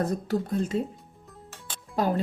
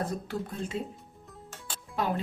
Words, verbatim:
साजूक तूप घालते, पावणे